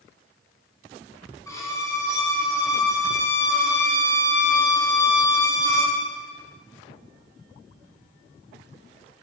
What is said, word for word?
(no speech)